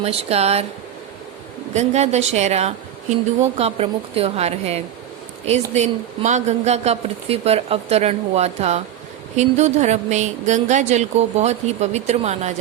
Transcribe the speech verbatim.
नमस्कार। गंगा दशहरा हिंदुओं का प्रमुख त्योहार है। इस दिन माँ गंगा का पृथ्वी पर अवतरण हुआ था। हिंदू धर्म में गंगा जल को बहुत ही पवित्र माना जाता है।